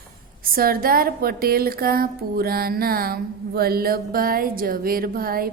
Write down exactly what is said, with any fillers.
सरदार पटेल का पूरा नाम वल्लभ भाई झवेरभाई